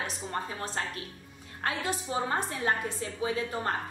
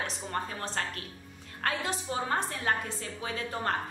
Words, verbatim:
como hacemos aquí. Hay dos formas en las que se puede tomar.